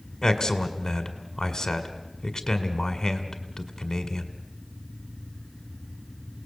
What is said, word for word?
"Excellent, Ned," I said, extending my hand to the Canadian.